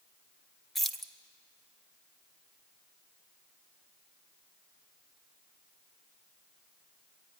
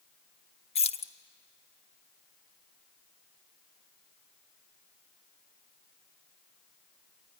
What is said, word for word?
(no speech)